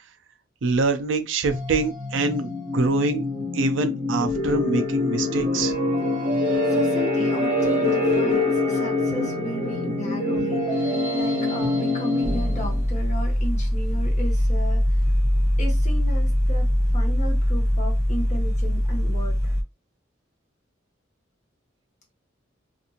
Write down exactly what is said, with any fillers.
learning, shifting, and growing even after making mistakes. Society often defines success very narrowly, like uh, becoming a doctor or engineer is uh, is seen as the final proof of intelligence and worth.